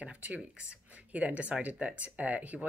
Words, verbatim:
gonna have two weeks. He then decided that uh, he